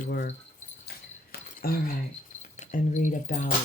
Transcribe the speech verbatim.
word. All right, and read about